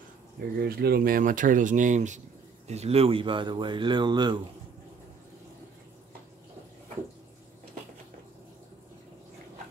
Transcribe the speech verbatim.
There goes little man. My turtle's name is Louie, by the way. Little Lou.